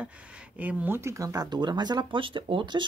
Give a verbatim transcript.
É muito encantadora, mas ela pode ter outras